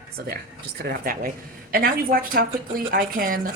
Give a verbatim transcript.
So there, just cut it out that way. And now you've watched how quickly I can